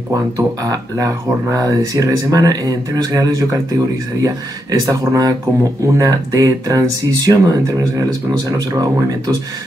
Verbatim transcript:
En cuanto a la jornada de cierre de semana, en términos generales yo categorizaría esta jornada como una de transición, donde en términos generales pues no se han observado movimientos